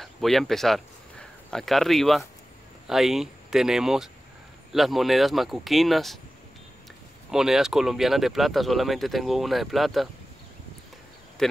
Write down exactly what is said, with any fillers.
Voy a empezar. Acá arriba, ahí tenemos las monedas macuquinas, monedas colombianas de plata, solamente tengo una de plata.